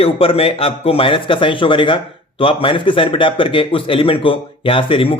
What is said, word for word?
के ऊपर में आपको माइनस का साइन शो करेगा, तो आप माइनस के साइन पे टैप करके उस एलिमेंट को यहां से रिमूव